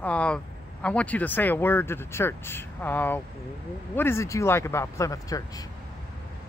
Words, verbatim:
Uh, I want you to say a word to the church. Uh, what is it you like about Plymouth Church?